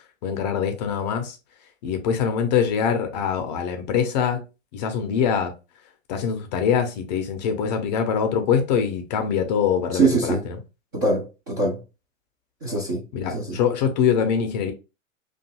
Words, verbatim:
voy a encargar de esto nada más. Y después al momento de llegar a, a la empresa, quizás un día estás haciendo tus tareas y te dicen, che, puedes aplicar para otro puesto y cambia todo para lo Sí, que sí, sí. preparaste, ¿no? Total, total. Es así, es Mira, así. yo, yo estudio también ingeniería.